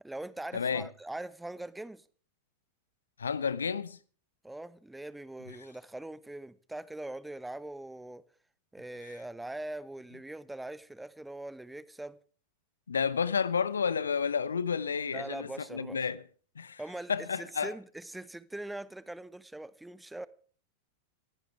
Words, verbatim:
لو انت عارف تمام. عارف هانجر جيمز. هانجر جيمز. اه، اللي هي بيبقوا يدخلوهم في بتاع كده ويقعدوا يلعبوا آه، ألعاب، واللي بيفضل عايش في الآخر هو اللي بيكسب. ده بشر برضو ولا ولا قرود ولا ايه؟ لا لا، عشان بس بشر واخد بشر. بالي. هما ال- السلسلتين السلسلتين اللي انا قلت لك عليهم دول شبه فيهم شبه.